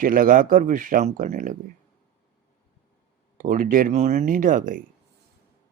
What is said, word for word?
के लगाकर विश्राम करने लगे। थोड़ी देर में उन्हें नींद आ गई।